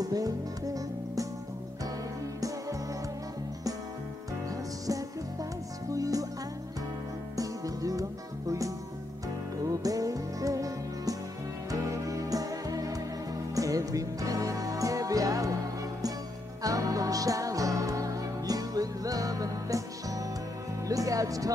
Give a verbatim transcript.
baby. I'll sacrifice for you, I'll even do wrong for you. Oh baby, every minute, every hour, I'm gonna shower you with love and affection. Look out, it's